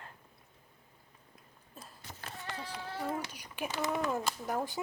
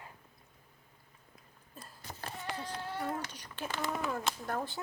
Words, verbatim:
다시 어 줄게. 어 나오시나?